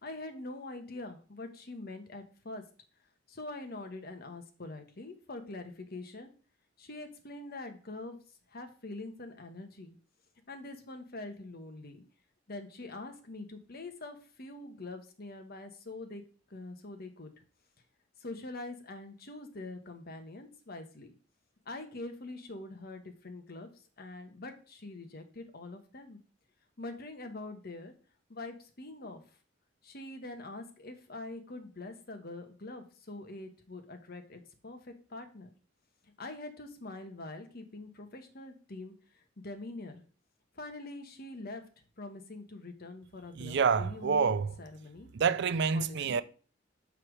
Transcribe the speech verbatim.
I had no idea what she meant at first, so I nodded and asked politely for clarification. She explained that girls have feelings and energy, and this one felt lonely. Then she asked me to place a few gloves nearby so they uh, so they could socialize and choose their companions wisely. I carefully showed her different gloves and but she rejected all of them, muttering about their wipes being off. She then asked if I could bless the glo- glove so it would attract its perfect partner. I had to smile while keeping professional team demeanor. Finally, she left, promising to returon for a glove Yeah, reunion wow. ceremony That reminds on its me own.